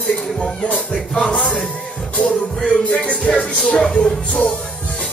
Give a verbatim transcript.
Taking my mark like Ponce. All the real niggas carry short, don't talk.